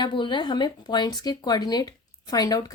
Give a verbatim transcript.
क्या बोल रहा है, हमें पॉइंट्स के कोऑर्डिनेट फाइंड आउट